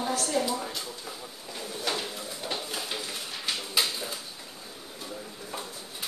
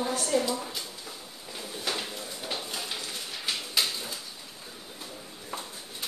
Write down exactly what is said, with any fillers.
Hacemos.